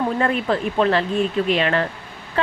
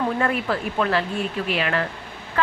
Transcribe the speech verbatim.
മുന്നറിയിപ്പ് ഇപ്പോൾ നൽകിയിരിക്കുകയാണ്.